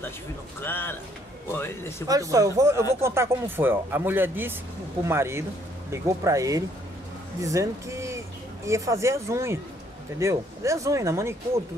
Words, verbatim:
Tá te vendo o cara. Pô, ele desceu. Olha só, eu vou, eu vou contar como foi, ó. A mulher disse pro marido, ligou pra ele, dizendo que ia fazer as unhas, entendeu? Fazer as unhas, na manicure,